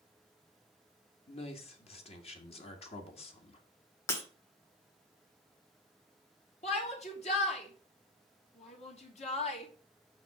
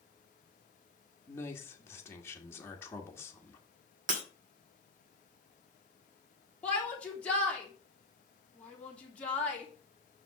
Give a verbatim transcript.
Nice distinctions are troublesome. Why won't you die? Why won't you die?